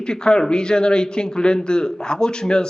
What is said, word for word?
티피컬 리제너레이팅 글랜드라고 주면서